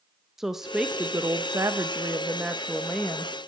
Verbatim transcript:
So spake the good old savagery of the natural man.